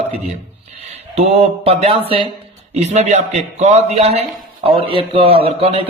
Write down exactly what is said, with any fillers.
कीजिए। तो पद्यांश है, इसमें भी आपके क दिया है और एक अगर क नहीं